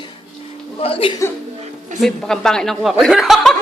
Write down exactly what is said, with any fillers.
Wag. Wait, baka pangit ng kuha ko yun.